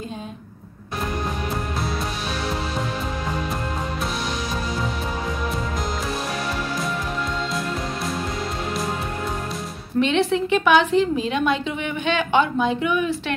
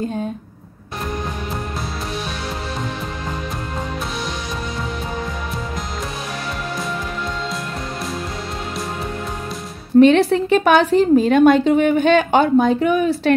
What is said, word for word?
हैं। मेरे सिंक के पास ही मेरा माइक्रोवेव है और माइक्रोवेव स्टैंड